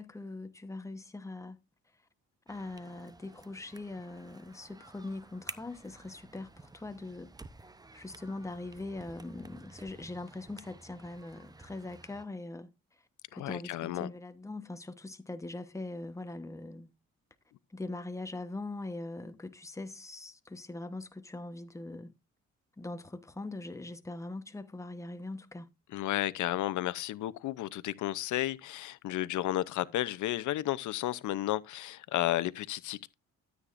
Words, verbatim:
que tu vas réussir à, à décrocher euh, ce premier contrat. Ce serait super pour toi de justement d'arriver. Euh, parce que j'ai j'ai l'impression que ça te tient quand même euh, très à cœur et euh, que tu as Ouais, envie de carrément. continuer là-dedans. Enfin, surtout si tu as déjà fait euh, voilà, le, des mariages avant et euh, que tu sais ce- que c'est vraiment ce que tu as envie de d'entreprendre. J'ai- J'espère vraiment que tu vas pouvoir y arriver en tout cas. Ouais, carrément. Bah, merci beaucoup pour tous tes conseils du durant notre appel. Je vais je vais aller dans ce sens maintenant. Heu, les petits tics